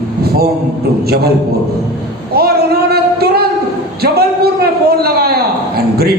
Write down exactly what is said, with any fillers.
phone to Jabalpur और उन्होंने तुरंत जबलपुर में फोन लगाया एंड ग्रीट